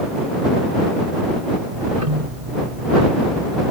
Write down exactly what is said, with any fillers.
(no speech)